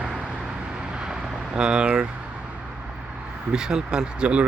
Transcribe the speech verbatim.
আর বিশাল পান জল